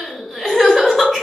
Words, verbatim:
(no speech)